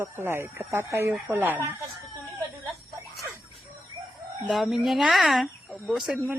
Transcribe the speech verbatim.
Suklay, katatayo ko lang. Dami niya na. Ubusin mo na.